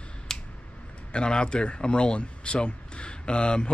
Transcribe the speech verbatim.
and I'm out there. I'm rolling. So um,